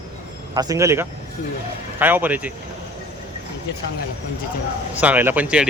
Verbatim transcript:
हा सिंगल आहे का? काय ऑफर याची? सांगायला पंचेचाळीस सांगायला पंचेचाळीस